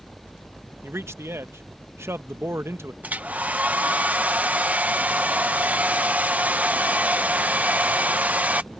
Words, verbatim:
He reached the edge, shoved the board into it.